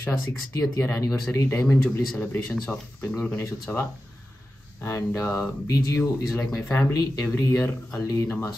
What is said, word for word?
sixtieth year anniversary Diamond Jubilee celebrations of Bengaluru Ganesh Utsava, and uh, B G U is like my family. Every year alli nama